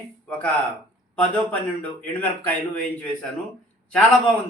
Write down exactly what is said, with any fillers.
ఒక పదో పన్నెండు ఎండుమిరపకాయలు వేయించి వేశాను. చాలా బాగుంది.